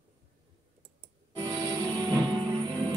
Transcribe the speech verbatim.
(no speech)